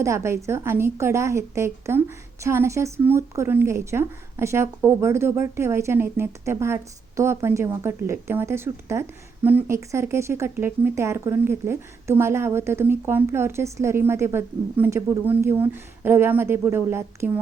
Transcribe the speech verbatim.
दाबायचं आणि कडा आहेत त्या एकदम छान अशा स्मूथ करून घ्यायच्या. अशा ओबडधोबड ठेवायच्या नाहीत, नाही तर त्या भाजतो आपण जेव्हा कटलेट तेव्हा त्या सुटतात. म्हणून एकसारखे असे कटलेट मी तयार करून घेतले. तुम्हाला हवं तर तुम्ही कॉर्नफ्लॉवरच्या स्लरीमध्ये बद म्हणजे बुडवून घेऊन रव्यामध्ये बुडवलात किंवा